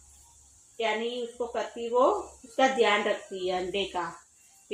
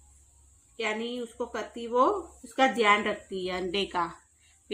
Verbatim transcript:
यानी उसको करती वो उसका ध्यान रखती है अंडे का।